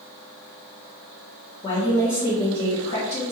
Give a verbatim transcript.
While he lay sleeping, David crept to his